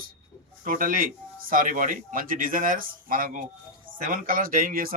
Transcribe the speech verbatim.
totally sorry body మంచి designers మనకు seven colours dyeing చేసాం